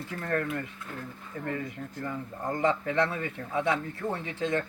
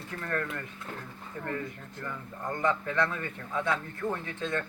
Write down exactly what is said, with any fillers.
Kimin ölmüş, emir için filan. Allah belanı versin. Adam iki oyuncu tele